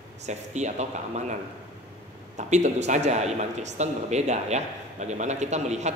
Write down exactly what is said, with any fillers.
safety atau keamanan. Tapi tentu saja iman Kristen berbeda ya. Bagaimana kita melihat